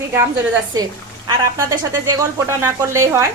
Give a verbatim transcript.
ঘাম ঝরে যাচ্ছে। আর আপনাদের সাথে যে গল্পটা না করলেই হয়,